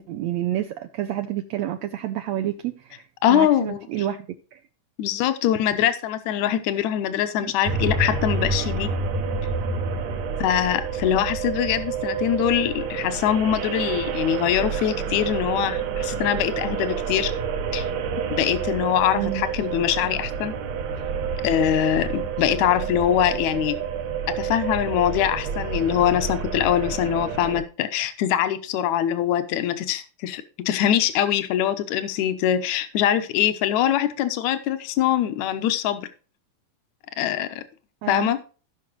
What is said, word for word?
يعني الناس كذا حد بيتكلم أو كذا حد حواليكِ، بعكس ما آه. بتبقي لوحدِك. بالضبط، والمدرسة مثلًا الواحد كان بيروح المدرسة مش عارف إيه، لأ حتى ما بقاش في دي. ف فاللي هو حسيت بجد السنتين دول حاساهم هُم دول ال يعني غيّروا فيّا كتير، إن هو حسيت إن أنا بقيت أهدى بكتير، بقيت إن هو أعرف إمم. أتحكم بمشاعري أحسن، آآ بقيت أعرف اللي هو يعني أتفهم المواضيع أحسن، يعني اللي هو أنا مثلًا كنت الأول مثلًا اللي هو فاهمة ت تزعلي بسرعة، اللي هو ت ما تتف تف ما تفهميش أوي، فاللي هو تتقمصي ت مش عارف إيه، فاللي هو الواحد كان صغير كده تحسي إن هو ما عندوش صبر. آآ آه. فاهمة؟